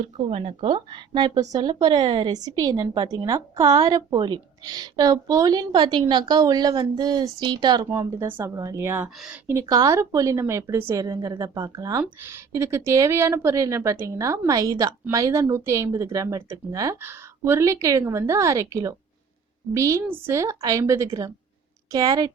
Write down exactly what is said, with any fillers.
வணக்கம். நான் இப்போ சொல்ல போகிற ரெசிபி என்னென்னு பார்த்தீங்கன்னா காரப்போலி. போலின்னு பார்த்தீங்கன்னாக்கா உள்ளே வந்து ஸ்வீட்டாக இருக்கும், அப்படி தான் சாப்பிடுவோம் இல்லையா. இனி காரப்போலி நம்ம எப்படி செய்கிறதுங்கிறத பார்க்கலாம். இதுக்கு தேவையான பொருள் என்னென்னு பார்த்தீங்கன்னா மைதா மைதா நூற்றி ஐம்பது கிராம் எடுத்துக்கோங்க. உருளைக்கிழங்கு வந்து அரை கிலோ, பீன்ஸு ஐம்பது கிராம், கேரட்